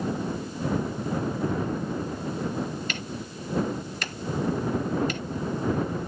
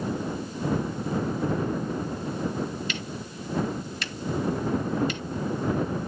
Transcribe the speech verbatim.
(no speech)